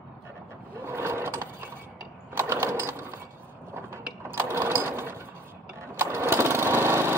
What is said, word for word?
(no speech)